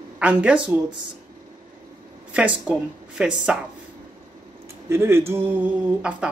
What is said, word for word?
And guess what? First come, first serve. They know they do after